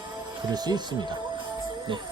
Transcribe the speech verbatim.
들을 수 있습니다. 네,